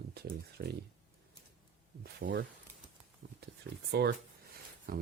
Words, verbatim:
One, two, three, and four. One, two, three, four.